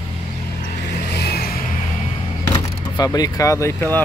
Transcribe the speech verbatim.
Fabricado aí pela